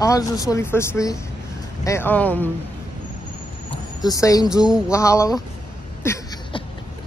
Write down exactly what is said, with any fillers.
one hundred twenty-first Street, and um, the same dude will holler.